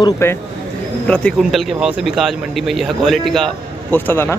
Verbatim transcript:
रुपये प्रति कुंटल के भाव से बिका आज मंडी में यह क्वालिटी का पोस्ता दाना।